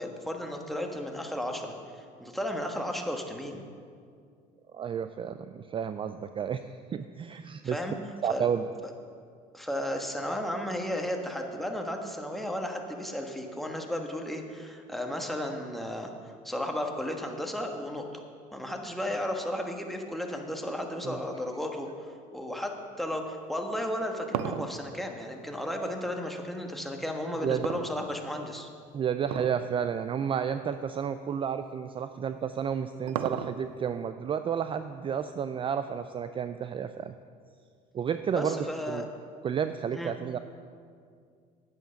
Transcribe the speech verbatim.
فرض انك طلعت من اخر عشرة، انت طالع من اخر عشرة وسط مين؟ ايوه فعلا فاهم قصدك. ايه فاهم؟ ف... فالثانويه العامه هي هي التحدي. بعد ما تعدي الثانويه ولا حد بيسال فيك، هو الناس بقى بتقول ايه؟ آه مثلا آه صلاح بقى في كليه هندسه ونقطه، ما حدش بقى يعرف صلاح بيجيب ايه في كليه هندسه، ولا حد بيسال على درجاته. وحتى لو والله ولا فاكرين هو في سنه كام، يعني يمكن قرايبك انت دلوقتي مش فاكرين انت في سنه كام، هم بالنسبه لهم صلاح باشمهندس. هي دي حقيقه فعلا، يعني هم ايام ثالثه ثانوي كله عارف ان صلاح في ثالثه ثانوي ومستنيين صلاح هيجيب كام، امال دلوقتي ولا حد اصلا يعرف انا في سنه كام. دي حقيقه فعلا. وغير كده برضه ف... الكليه بتخليك تعتمد